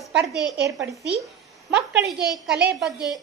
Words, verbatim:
ಸ್ಪರ್ಧೆ ಏರ್ಪಡಿಸಿ ಮಕ್ಕಳಿಗೆ ಕಲೆ ಬಗ್ಗೆ